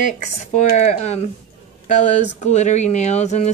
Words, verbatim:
Mix for um, Bella's glittery nails, and this